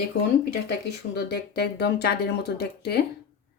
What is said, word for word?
দেখুন পিঠাটা কি সুন্দর দেখতে, একদম চাঁদের মতো দেখতে।